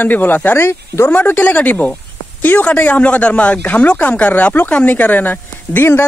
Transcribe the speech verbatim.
भी बोला था, अरे दरमा तो केले काटिबो क्यों काटेगा हम लोग का दरमा, हम लोग काम कर रहे हैं, आप लोग काम नहीं कर रहे ना। दिन रात